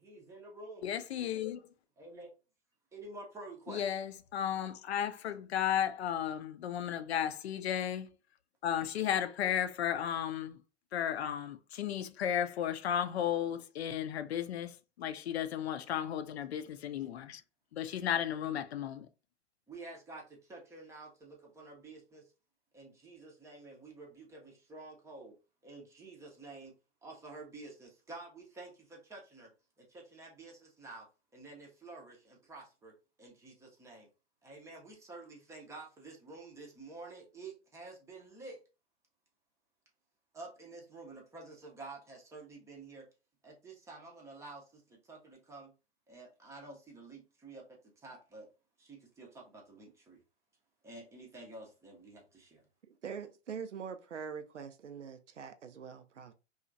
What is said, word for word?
He's in the room. Yes, he is. Amen. Any more prayer requests? Yes. Um, I forgot um the woman of God, C J. Um, she had a prayer for um for um she needs prayer for strongholds in her business. Like she doesn't want strongholds in her business anymore. But she's not in the room at the moment. We ask God to touch her now to look upon her business in Jesus' name, and we rebuke every stronghold in Jesus' name off of her business. God, we thank you for touching her and touching that business now, and then it flourish and prosper in Jesus' name. Amen. We certainly thank God for this room this morning. It has been lit up in this room, and the presence of God has certainly been here. At this time, I'm going to allow Sister Tucker to come, and I don't see the link tree up at the top, but she can still talk about the link tree and anything else that we have to share. There's there's more prayer requests in the chat as well, Prof.